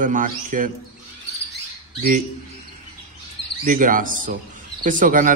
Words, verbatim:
due macchie di, di grasso. Questo canale